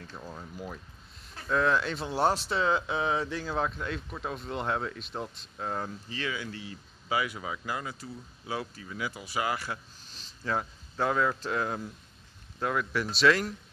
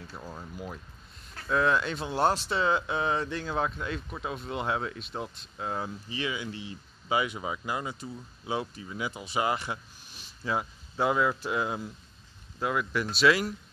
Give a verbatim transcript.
Oh, mooi. Uh, een van de laatste uh, dingen waar ik het even kort over wil hebben is dat um, hier in die buizen waar ik nou naartoe loop, die we net al zagen, ja, daar werd, um, daar werd benzeen